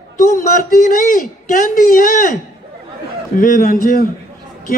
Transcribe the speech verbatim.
तू मरती नहीं कहती है वे रांझिया